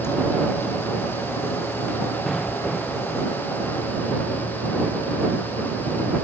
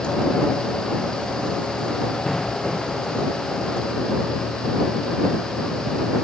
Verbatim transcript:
(no speech)